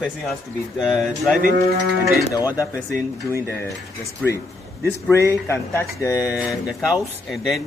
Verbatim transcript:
Person has to be uh, driving, and then the other person doing the, the spray. This spray can touch the, the cows, and then